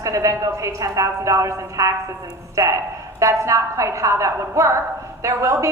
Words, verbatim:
going to then go pay ten thousand dollars in taxes instead. That's not quite how that would work. There will be